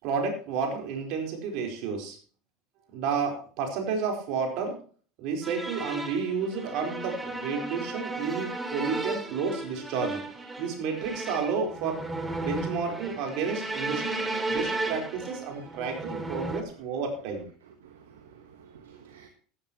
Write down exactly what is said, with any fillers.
product water intensity ratios. The percentage of water recycled and reused and the reduction in pollutant flows discharge. These metrics allow for benchmarking against industry best practices and tracking progress over time.